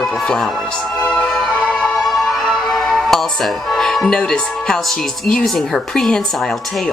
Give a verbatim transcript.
purple flowers. Also, notice how she's using her prehensile tail